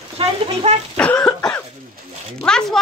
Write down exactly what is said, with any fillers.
Show the paper. Last one.